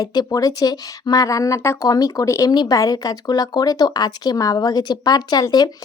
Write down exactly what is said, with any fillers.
এতে পড়েছে মা রান্নাটা কমই করে এমনি বাইরের কাজগুলো করে। তো আজকে মা বাবা গেছে পাট চালতে,